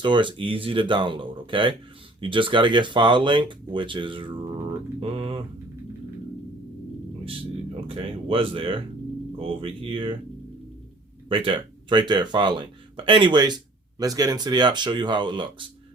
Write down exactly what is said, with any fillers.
Store. It's easy to download, okay? You just got to get file link, which is, uh, let me see, okay, was there. Go over here. Right there. It's right there, file link. But anyways, let's get into the app, show you how it looks.